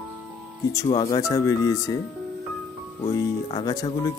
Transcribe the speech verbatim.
কিছু আগাছা বেরিয়েছে। ওই আগাছাগুলো